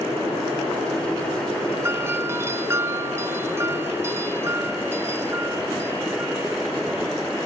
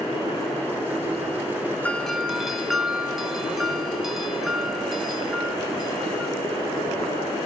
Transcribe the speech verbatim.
(no speech)